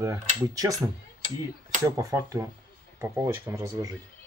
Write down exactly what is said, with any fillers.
быть честным и все по факту по полочкам разложить.